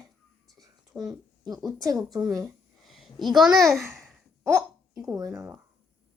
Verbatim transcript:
종, 우체국 종이. 이거는 어? 이거 왜 나와?